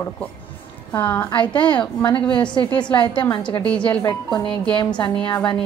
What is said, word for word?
కొడుకు. అయితే మనకి సిటీస్లో అయితే మంచిగా డీజేలు పెట్టుకొని గేమ్స్ అని అవని